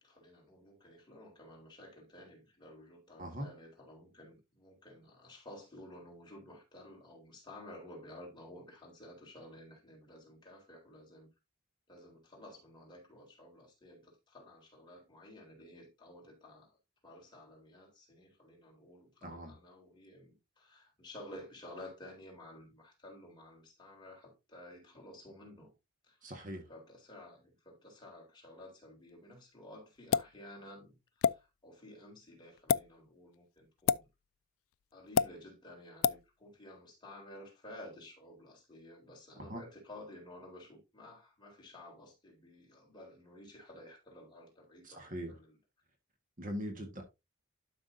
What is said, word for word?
خلّينا نقول ممكن يخلق لهم كمان مشاكل تانية من خلال وجود طعم أها، ثالث. هلأ ممكن ممكن أشخاص بيقولوا إنه وجود مُحتَل أو مستعمر هو بأرضنا هو بحد ذاته شغلة نحن لازم نكافح ولازم لازم نتخلّص منّه. هيداك الوقت الشعوب الأصلية بدها تتخلّى عن شغلات معيّنة اللي هي تعوّدت ع تمارسها على مئات السنين خلّينا نقول وتخلّت أها، عنّا، وهي انشغلت بشغلات تانية مع المحتل ومع المستعمر حتى يتخلّصوا منّه. صحيح، فبتأثّر ع فبتأثّر على شغلات سلبية، وبنفس الوقت في أحيانًا أو في أمثلة خلّينا نقول ممكن تكون قليلة جدًا يعني بيكون فيها المستعمر فاد الشعوب الأصلية. بس أنا أها، باعتقادي إنه أنا باشوف ما ما في شعب أصلي بيقبل إنه ييجي حدا يحتل الأرض تبعيته أو صحيح، يحتل ال جميل جدًا.